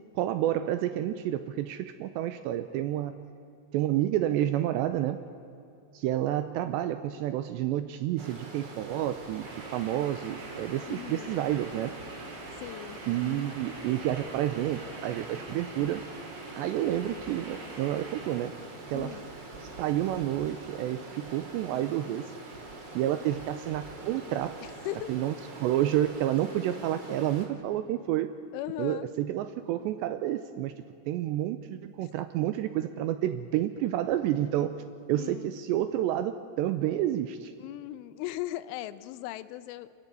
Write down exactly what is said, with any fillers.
colabora pra dizer que é mentira, porque deixa eu te contar uma história. Tem uma, tem uma amiga da minha ex-namorada, né? Que ela trabalha com esse negócio de notícia, de K-pop, de famosos, é, desses, desses idols, né? Sim. E, e viaja pra evento, faz faz cobertura. Aí eu lembro que, não, ela contou, né? Que ela saiu uma noite, é, ficou com um idol desse, e ela teve que assinar contrato, aquele non-disclosure, que ela não podia falar quem, ela nunca falou quem foi. Uhum. Eu, eu sei que ela ficou com um cara desse, mas tipo, tem um monte de contrato, um monte de coisa pra manter bem privada a vida. Então, eu sei que esse outro lado também existe. Hum. É, dos idols eu,